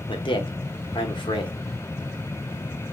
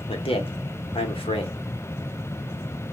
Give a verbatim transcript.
But Dick, I'm afraid.